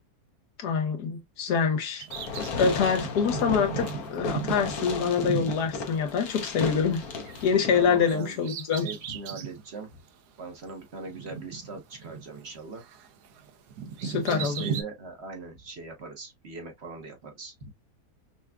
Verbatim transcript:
Aynen. Güzelmiş. Ben tarif bulursam artık e, atarsın bana da yollarsın ya da çok sevinirim. Yeni şeyler denemiş Ben olacağım. hepsini halledeceğim. Ben sana bir tane güzel bir liste çıkaracağım inşallah. Süper olur. Listeyle e, aynen şey yaparız. Bir yemek falan da yaparız.